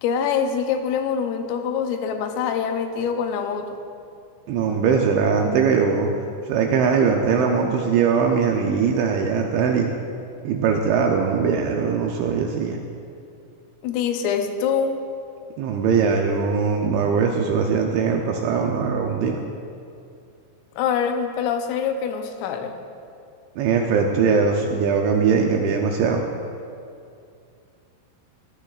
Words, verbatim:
¿Qué vas a decir que Cule Monumento Joco si te la pasas allá metido con la moto? No, hombre, eso era antes que yo, sabes que ajá, yo antes en la moto sí llevaba a mis amiguitas allá tal y, y parchaba, pero hombre, ya yo no soy así. Dices tú, No, hombre, ya yo no, no hago eso, eso lo hacía antes en el pasado, no hago un día. ahora eres un pelado serio que no sale. En efecto, ya yo, ya yo cambié y cambié demasiado.